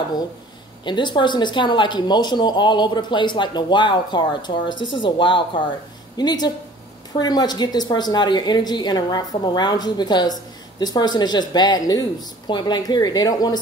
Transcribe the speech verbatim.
And this person is kind of like emotional all over the place, like the wild card, Taurus. This is a wild card. You need to pretty much get this person out of your energy and around, from around you, because this person is just bad news, point blank period. They don't want to